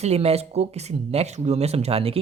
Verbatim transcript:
इसलिए मैं इसको किसी नेक्स्ट वीडियो में समझाने की